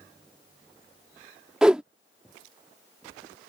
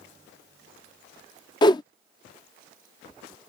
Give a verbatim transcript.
(no speech)